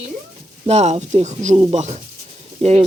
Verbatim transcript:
Да, в тих жолубах. Я